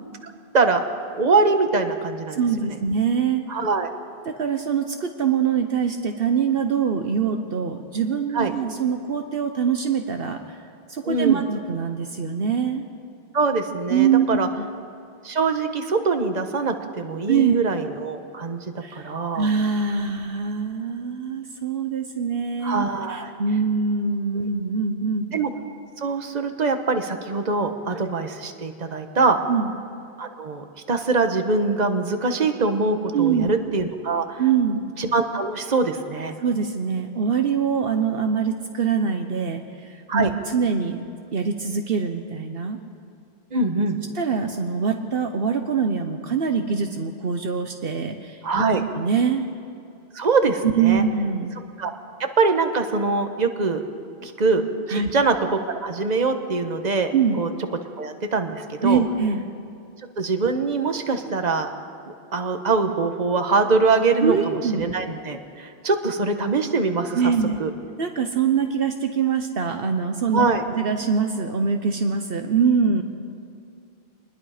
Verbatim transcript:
たら終わりみたいな感じなんですよね。そうですね。はい。だからその作ったものに対して他人がどう言おうと、自分はい。がその工程を楽しめたら、そこで満うん。足なんですよね。そうですうね。だから、ん。正直外に出さなくてもいいぐええ。らいの感じだからああ、そうですね。はい。うんうんうんうん。でも、そうするとやっぱり先ほどアドバイスしていただいた、うん。あの、ひたすら自分が難しいと思うことをやうん。るっていうのがうん。一番楽しそうですね。そうですね。終わりをあの、あまり作らないで、ま、はい。常にやり続けるみたいな。うんうん。そしたら、その終わった終わる頃にはもうかなり技術も向上していまはい。すよね。そうでうすね。そっん。か。やっぱりなんかその、よく聞く、ちっはい。ちゃなとこから始めようっていうので、こううん。ちょこちょこやってたんですけど、ええええ。ちょっと自分にもしかしたら、合う合う方法はハードル上げるうのかもしれん。ないので、ちょっとそれ試してみます、早ね速。え、なんかそんな気がしてきました。あの、そんなはい。感じがします。お見受けします。うん。